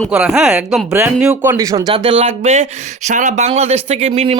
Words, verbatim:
করা, হ্যাঁ একদম ব্র্যান্ড নিউ কন্ডিশন। যাদের লাগবে সারা বাংলাদেশ থেকে মিনিমাম